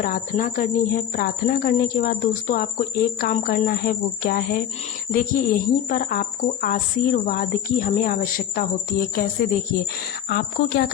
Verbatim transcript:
प्रार्थना करनी है। प्रार्थना करने के बाद दोस्तों आपको एक काम करना है, वो क्या है, देखिए यहीं पर आपको आशीर्वाद की हमें आवश्यकता होती है। कैसे, देखिए आपको क्या